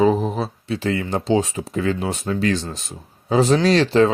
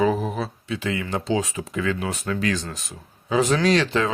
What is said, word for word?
дорого піти їм на поступки відносно бізнесу. Розумієте?